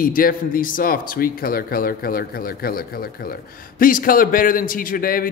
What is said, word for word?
Definitely soft, sweet color, color, color, color, color, color, color. Please color better than Teacher David.